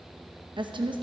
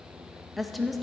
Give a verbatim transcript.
As to Mister